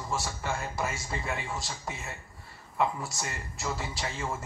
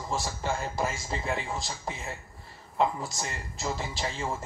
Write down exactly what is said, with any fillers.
हो सकता है, प्राइस भी वेरी हो सकती है। आप मुझसे जो दिन चाहिए वो